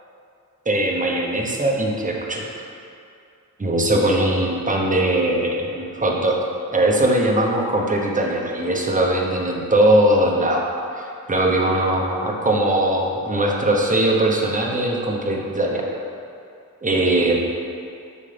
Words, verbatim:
eh, mayonesa y ketchup. Y eso con un pan de hot dog. A eso le llamamos completo italiano y eso lo venden en todos lados. Creo que uno, como nuestro sello personal es el completo italiano. Eh,